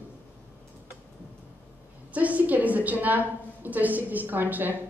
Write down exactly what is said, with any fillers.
Coś się kiedyś zaczyna i coś się gdzieś kończy.